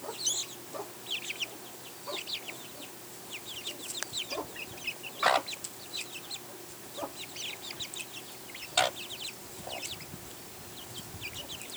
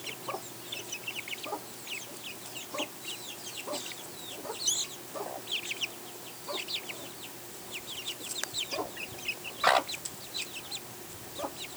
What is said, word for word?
(no speech)